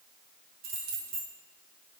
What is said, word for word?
(no speech)